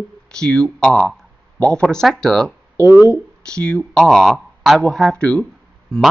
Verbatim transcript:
Q R. But for the sector O Q R, I will have to